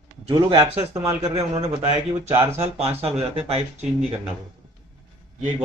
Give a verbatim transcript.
जो लोग एप्सा इस्तेमाल कर रहे हैं उन्होंने बताया कि वो चार साल पांच साल हो जाते हैं, पाइप चेंज नहीं करना पड़ता। ये